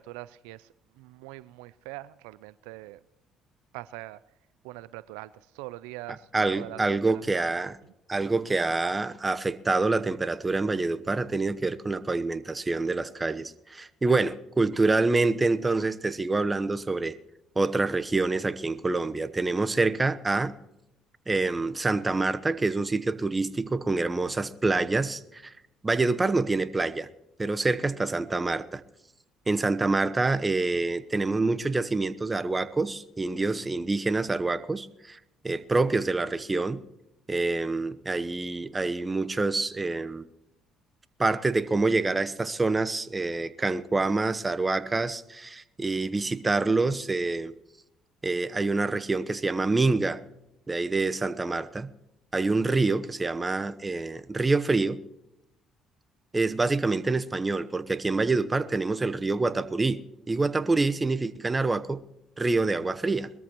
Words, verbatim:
temperatura sí es muy, muy fea. Realmente pasa una temperatura alta todos los días, todas Al- las algo que noches. ha, algo que ha afectado la temperatura en Valledupar ha tenido que ver con la pavimentación de las calles. Y bueno, culturalmente entonces te sigo hablando sobre otras regiones aquí en Colombia. Tenemos cerca a em, Santa Marta, que es un sitio turístico con hermosas playas. Valledupar no tiene playa, pero cerca está Santa Marta. En Santa Marta eh, tenemos muchos yacimientos de arhuacos, indios indígenas arhuacos, eh, propios de la región. Eh, hay, hay muchos eh, partes de cómo llegar a estas zonas eh, cancuamas, arhuacas y visitarlos. Eh, eh, hay una región que se llama Minga, de ahí de Santa Marta. Hay un río que se llama eh, Río Frío. Es básicamente en español, porque aquí en Valledupar tenemos el río Guatapurí, y Guatapurí significa en arhuaco río de agua fría.